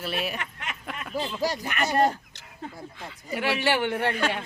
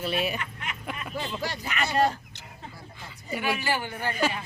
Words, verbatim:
रडल्या बोल रडल्या